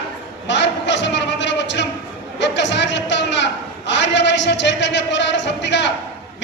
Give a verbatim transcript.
మార్పు కోసం మనం అందరం వచ్చినాం. ఒక్కసారి చెప్తా ఉన్నా, ఆర్యవైశ్య చైతన్య పోరాట సమితిగా